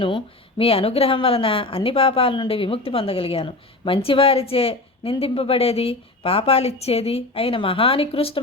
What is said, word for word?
మీ అనుగ్రహం వలన అన్ని పాపాల నుండి విముక్తి పొందగలిగాను. మంచివారిచే నిందింపబడేది, పాపాలిచ్చేది అయిన మహానికృష్టం